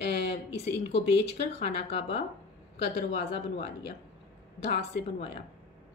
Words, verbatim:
इसे इनको बेचकर खाना काबा का दरवाज़ा बनवा लिया, घास से बनवाया।